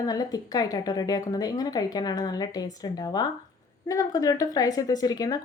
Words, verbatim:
നല്ല തിക്കായിട്ടാട്ടോ റെഡിയാക്കുന്നത്. ഇങ്ങനെ കഴിക്കാനാണ് നല്ല ടേസ്റ്റ് ഉണ്ടാവുക. ഇനി നമുക്കതിലോട്ട് ഫ്രൈ ചെയ്ത് വെച്ചിരിക്കുന്ന